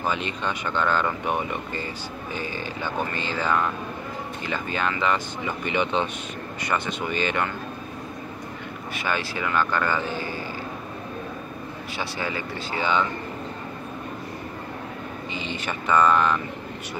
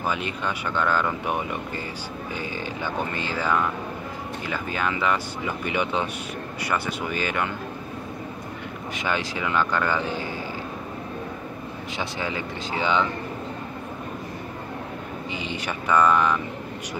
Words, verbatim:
Valijas, ya cargaron todo lo que es eh, la comida y las viandas. Los pilotos ya se subieron, ya hicieron la carga de ya sea electricidad y ya están